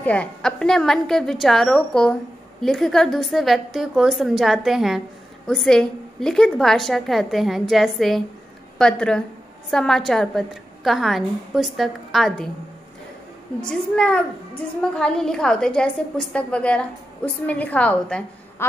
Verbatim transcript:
है। अपने मन के विचारों को लिखकर दूसरे व्यक्ति को समझाते हैं, उसे लिखित भाषा कहते हैं, जैसे पत्र, समाचार पत्र, कहानी, पुस्तक आदि। जिसमें जिसमें खाली लिखा होता है, जैसे पुस्तक वगैरह, उसमें लिखा होता है।